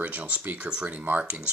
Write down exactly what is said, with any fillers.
original speaker for any markings